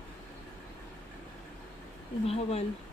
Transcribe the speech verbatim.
भवन।